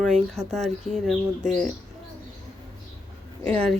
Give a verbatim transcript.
drawing খাতা আর কি, এর মধ্যে আর